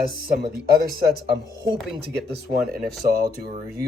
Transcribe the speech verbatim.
As some of the other sets, I'm hoping to get this one, and if so, I'll do a review